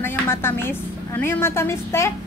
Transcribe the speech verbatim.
Ano yung matamis? Ano yung matamis, te?